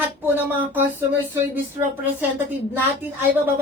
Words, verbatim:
At po ng mga customer service representative natin ay bababa